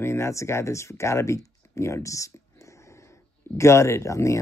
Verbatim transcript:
I mean, that's a guy that's got to be, you know, just gutted on the